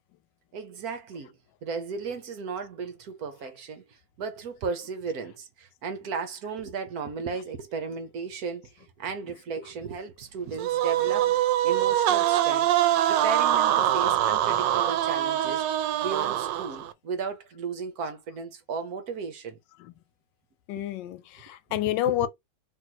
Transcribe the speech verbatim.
Exactly. Resilience is not built through perfection, but through perseverance. And classrooms that normalize experimentation and reflection help students develop emotional strength, preparing them to face unpredictable challenges beyond school without losing confidence or motivation. Mm. And you know what?